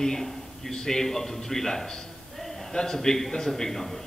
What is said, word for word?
you save up to three lakhs. That's a big, that's a big number.